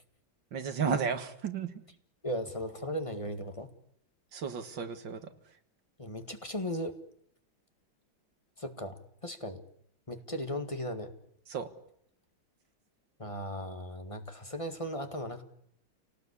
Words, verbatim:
めっちゃ狭だよ。いや、その取られないようにってこと？そうそう、そういうこと、そういうこと。いや、めちゃくちゃむずっ。そっか、確かに。めっちゃ理論的だね。そあー、なんかさすがにそんな頭な、